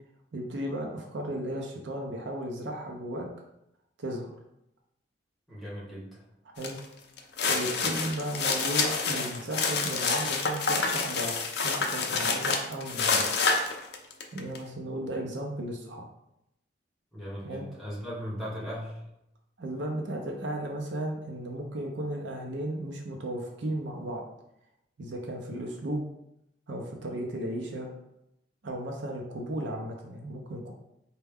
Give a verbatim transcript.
ويبتدي بقى الأفكار اللي هي الشيطان بيحاول يزرعها جواك تظهر. جامد جدا. حلو. ويكون بقى موضوع المساحة اللي عندك اللي هي مثلا نقول ده إكزامبل للصحاب. جامد جدا. أسباب بتاعت الأهل. الأسباب بتاعت الأهل مثلا إن ممكن يكون الأهلين مش متوافقين مع بعض، إذا كان في الأسلوب أو في طريقة العيشة أو مثلا القبول عامة. يعني ممكن يكون